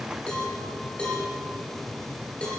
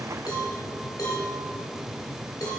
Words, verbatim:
(no speech)